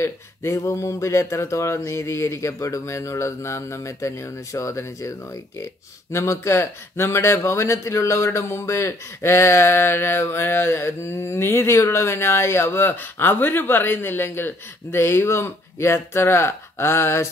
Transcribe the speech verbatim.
ദൈവമുമ്പിൽ എത്രത്തോളം നീതീകരിക്കപ്പെടും എന്നുള്ളത് നാം നമ്മെ തന്നെ ഒന്ന് ശോധന ചെയ്ത് നോക്കിക്കേ. നമുക്ക് നമ്മുടെ ഭവനത്തിലുള്ളവരുടെ മുമ്പിൽ നീതിയുള്ളവനായി അവ അവർ പറയുന്നില്ലെങ്കിൽ ദൈവം എത്ര